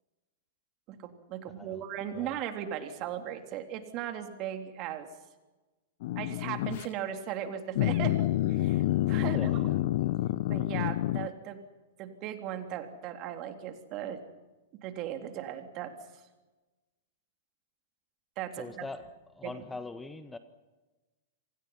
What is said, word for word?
like a like a war, and not everybody celebrates it. It's not as big as, I just happened to notice that it was the fifth. but, um, but yeah, the the the big one that that I like is the the Day of the Dead. That's that's. So is that on Halloween?